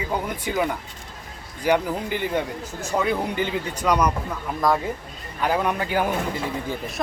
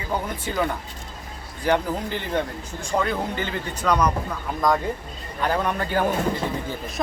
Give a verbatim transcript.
কখনো ছিল না যে আপনি হোম ডেলিভারি পাবেন, শুধু শহরে হোম ডেলিভারি দিচ্ছিলাম আমরা আগে, আর এখন আমরা গ্রামে হোম ডেলিভারি দিয়ে থাকি।